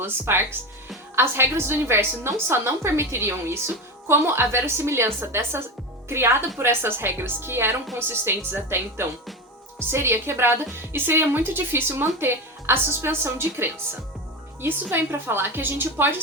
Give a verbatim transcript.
nos parques, as regras do universo não só não permitiriam isso, como a verossimilhança dessas, criada por essas regras que eram consistentes até então seria quebrada e seria muito difícil manter a suspensão de crença. Isso vem para falar que a gente pode